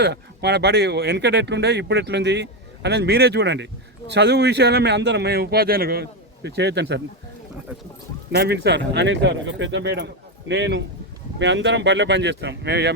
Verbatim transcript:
మన బడి వెనకట ఎట్లుండే ఇప్పుడు ఎట్లుంది అనేది మీరే చూడండి. చదువు విషయాల్లో మేము అందరం మేము ఉపాధ్యాయులు చేయొద్దాం sir, Naveen sir, Anil sir, పెద్ద మేడం, నేను మేము అందరం బడిలో పనిచేస్తున్నాం. మేము